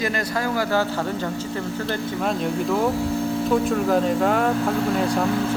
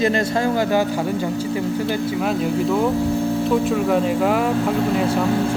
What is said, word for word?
전에 사용하다 다른 장치 때문에 뜯었지만 여기도 토출간에가 팔분의 삼